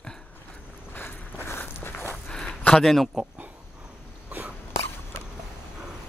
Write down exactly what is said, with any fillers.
風の子。